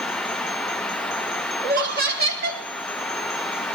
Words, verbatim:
(no speech)